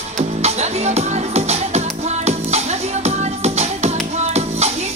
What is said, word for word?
(no speech)